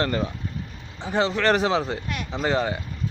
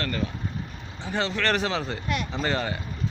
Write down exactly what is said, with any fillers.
Annaga ku ciyaaraysa martay annaga